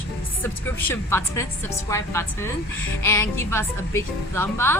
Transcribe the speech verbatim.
subscription button, subscribe button, and give us a big thumb up